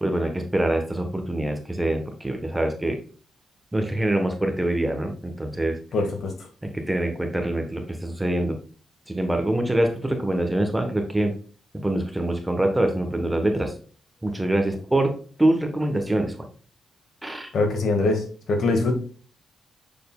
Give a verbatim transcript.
pues bueno, hay que esperar a estas oportunidades que se den, porque ya sabes que no es el género más fuerte hoy día, ¿no? Entonces, por supuesto, hay que tener en cuenta realmente lo que está sucediendo. Sin embargo, muchas gracias por tus recomendaciones, Juan. Creo que me pongo a escuchar música un rato, a ver si me aprendo las letras. Muchas gracias por tus recomendaciones, Juan. Claro que sí, Andrés. Espero que lo disfrutes.